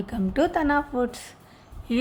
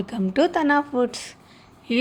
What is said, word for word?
Welcome to తనా foods.